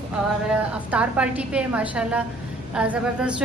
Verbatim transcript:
और अफ्तार पार्टी पे माशाल्लाह ज़बरदस्त